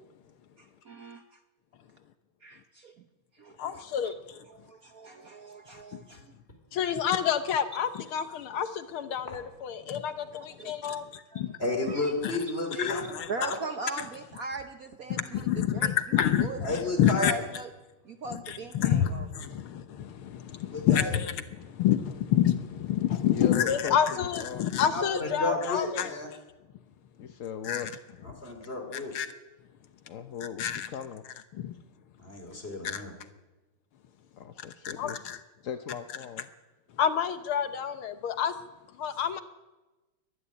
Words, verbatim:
I should have. Trees, I ain't gonna cap. I think I'm finna. I should come down there to Flint. And I got the weekend on. Hey, look, bitch, look, bitch. Girl, come on, bitch. I already just said we need to drink. You hey, look, Kyle. You supposed to be in Look, Kyle. I should. I should drop out. You said what? I'm finna drop wood. Oh, what you coming? I ain't gonna say it again. Oh, some shit. Just text my phone. I might drive down there, but I, I'm.